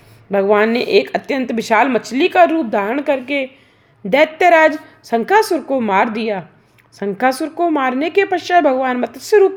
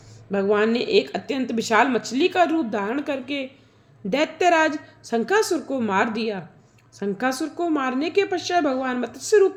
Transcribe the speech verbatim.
भगवान ने एक अत्यंत विशाल मछली का रूप धारण करके दैत्यराज शंखासुर को मार दिया। शंखासुर को मारने के पश्चात भगवान मत्स्य रूप